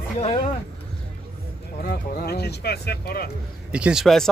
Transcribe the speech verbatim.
Qora, qora. Ikkinchi passa qora. Ikkinchi passa